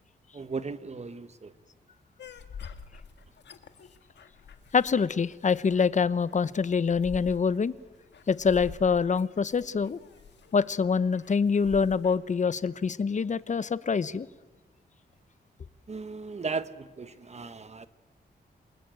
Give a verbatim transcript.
Wouldn't uh, you say? Absolutely. I feel like I'm uh, constantly learning and evolving. It's a life uh, long process. So, what's the one thing you learn about yourself recently that uh, surprised you? Hmm, that's a good question. Uh,